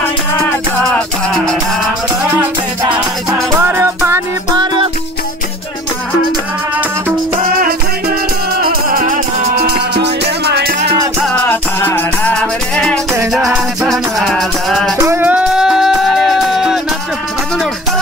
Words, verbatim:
पर्यो पानी पर्यो